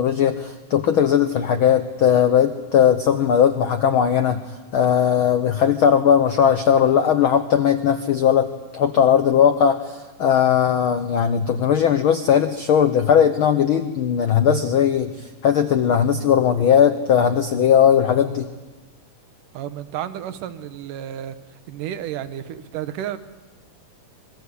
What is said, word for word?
التكنولوجيا، توقيتك زادت في الحاجات، آه، بقيت آه، تستخدم ادوات محاكاة معينة، آه، بيخليك تعرف بقى المشروع هيشتغل ولا لا قبل حتى ما يتنفذ ولا تحطه على ارض الواقع. آه يعني التكنولوجيا مش بس سهلت الشغل، دي خلقت نوع جديد من الهندسة، زي حتة ال- هندسة البرمجيات، آه، هندسة الاي اي والحاجات دي. اه، ما انت عندك اصلا ال- ان هي يعني في في- ده كده